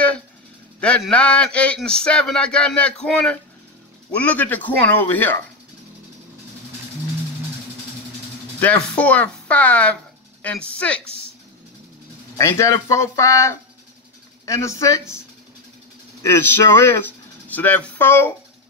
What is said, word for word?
that nine, eight, and seven I got in that corner, well, look at the corner over here. That four, five, and six. Ain't that a four, five, and a six? It sure is. So that four,